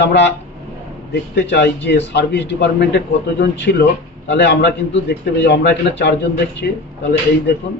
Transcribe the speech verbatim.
আমরা দেখতে চাই যে সার্ভিস ডিপার্টমেন্টে কতজন ছিল, তাহলে আমরা কিন্তু দেখতে পাই আমরা এখানে চারজন দেখছি। তাহলে এই দেখুন